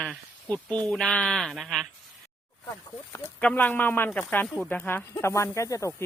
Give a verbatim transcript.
ขุดปูนานะคะกำลังเมามันกับการขุดนะคะตะวันก็จะตก